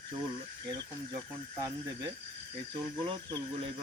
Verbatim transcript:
চুল এরকম যখন টান দেবে এই চুলগুলো চুলগুলো